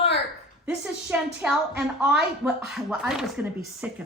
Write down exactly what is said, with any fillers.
Mark. This is Chantel, and I, well, I was going to be sick of